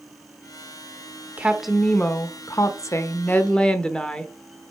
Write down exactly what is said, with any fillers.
Captain Nemo, Conseil, Ned Land and I